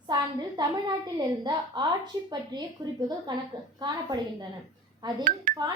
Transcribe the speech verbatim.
சான்றில் தமிழ்நாட்டில் இருந்த ஆட்சி பற்றிய குறிப்புகள் கணக்கு காணப்படுகின்றன. அதில்